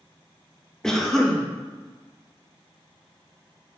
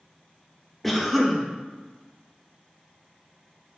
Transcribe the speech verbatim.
(no speech)